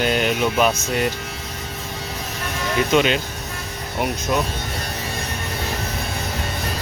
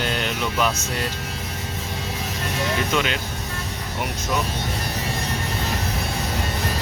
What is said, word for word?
হলো বাসের ভিতরের অংশ।